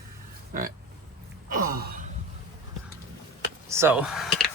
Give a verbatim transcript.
All right. Oh. So